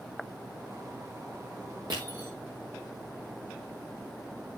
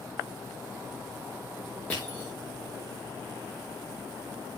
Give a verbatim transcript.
(no speech)